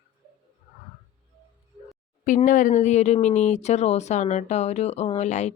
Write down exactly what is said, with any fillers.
പിന്നെ വരുന്നത് ഈ ഒരു മിനിയേച്ചർ റോസാണ് കേട്ടോ. ഒരു ലൈറ്റ്